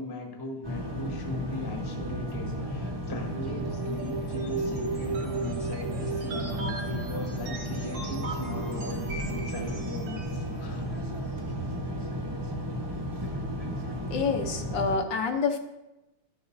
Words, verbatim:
बैठो बैठो show me life stories traveling sleep with the secret room inside the cinema it was like creating small world inside movies. Yes, uh, and the